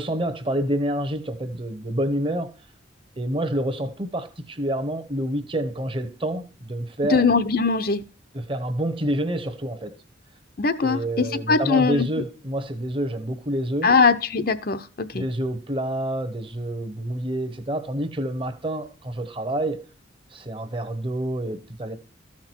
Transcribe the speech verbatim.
sens bien, tu parlais d'énergie, en fait, de, de bonne humeur. Et moi, je le ressens tout particulièrement le week-end, quand j'ai le temps de me faire, De mange bien manger. de faire un bon petit déjeuner, surtout, en fait. D'accord. Et Et c'est quoi notamment ton des œufs. Moi, c'est des œufs, j'aime beaucoup les œufs. Ah, tu es d'accord, OK. Des œufs au plat, des œufs brouillés, et cetera. Tandis que le matin, quand je travaille, c'est un verre d'eau et peut-être aller